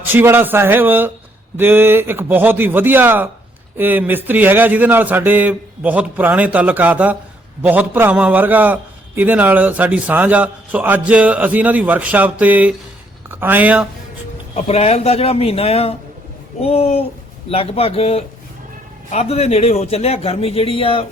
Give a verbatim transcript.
ਮਾਛੀਵਾੜਾ ਸਾਹਿਬ ਦੇ ਇੱਕ ਬਹੁਤ ਹੀ ਵਧੀਆ ਇਹ ਮਿਸਤਰੀ ਹੈਗਾ ਜਿਹਦੇ ਨਾਲ ਸਾਡੇ ਬਹੁਤ ਪੁਰਾਣੇ ਤਾਲੁਕਾਤ ਆ, ਬਹੁਤ ਭਰਾਵਾਂ ਵਰਗਾ ਇਹਦੇ ਨਾਲ ਸਾਡੀ ਸਾਂਝ ਆ। ਸੋ ਅੱਜ ਅਸੀਂ ਇਹਨਾਂ ਦੀ ਵਰਕਸ਼ਾਪ ਤੇ ਆਏ ਆ। ਅਪ੍ਰੈਲ ਦਾ ਜਿਹੜਾ ਮਹੀਨਾ ਆ ਉਹ ਲਗਭਗ ਅੱਧ ਦੇ ਨੇੜੇ ਹੋ ਚੱਲਿਆ। ਗਰਮੀ ਜਿਹੜੀ ਆ